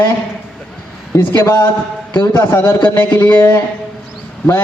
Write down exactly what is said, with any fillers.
इसके बाद कविता सादर करने के लिए मैं